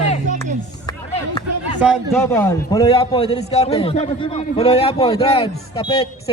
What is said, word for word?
San Jobal, Puloy Apoy, Diliscarte. Puloy Apoy, drives, tapik.